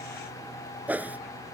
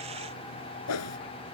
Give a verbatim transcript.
(no speech)